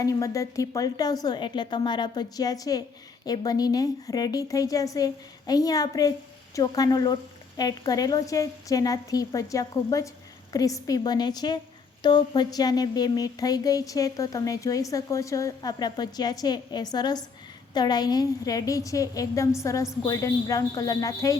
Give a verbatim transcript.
ની મદદથી પલટાવશો એટલે તમારા ભજીયા છે એ બનીને રેડી થઈ જશે। અહીંયા આપણે ચોખાનો લોટ એડ કરેલો છે, જેનાથી ભજીયા ખૂબ જ ક્રિસ્પી બને છે। તો ભજીયાને બે મિનિટ થઈ ગઈ છે, તો તમે જોઈ શકો છો આપણા ભજીયા છે એ સરસ તળાઈને રેડી છે, એકદમ સરસ ગોલ્ડન બ્રાઉન કલરના થઈ